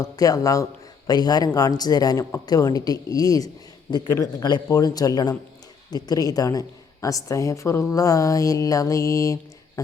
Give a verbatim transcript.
ഒക്കെ അള്ളാഹു പരിഹാരം കാണിച്ചു തരാനും ഒക്കെ വേണ്ടിയിട്ട് ഈ ദിക്ർ നിങ്ങളെപ്പോഴും ചൊല്ലണം. ദിക്ർ ഇതാണ്: അസ്തഗ്ഫിറുല്ലാഹിൽ അലീം,